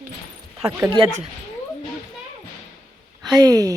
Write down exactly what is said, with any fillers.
ਥੱਕ ਗਈ ਅੱਜ ਹਾਏ